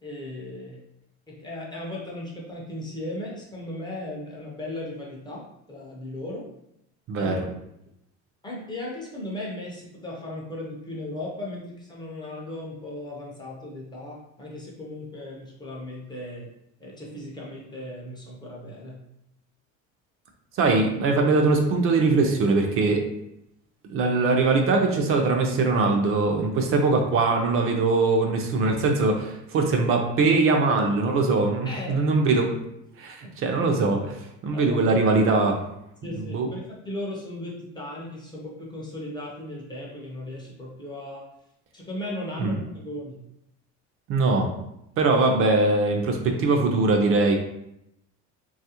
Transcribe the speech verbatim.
E, e, e a volte hanno giocato anche insieme. Secondo me è è una bella rivalità tra di loro. Vero. An- E anche secondo me Messi poteva fare ancora di più in Europa, mentre Cristiano Ronaldo è un po' avanzato d'età, anche se comunque muscolarmente, eh, cioè fisicamente è messo ancora bene. Sai, hai mi hai dato uno spunto di riflessione perché la, la rivalità che c'è stata tra Messi e Ronaldo in quest'epoca qua non la vedo con nessuno, nel senso forse Mbappé e Yamal, non lo so, non, Eh, non vedo, cioè non lo so, non vedo quella eh, rivalità. Sì, sì, ma Boh. infatti loro sono due titani che si sono proprio consolidati nel tempo, che non riesci proprio a... Secondo me non hanno Mm. paragoni. No, però vabbè, in prospettiva futura direi.